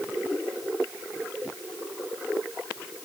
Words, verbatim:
(no speech)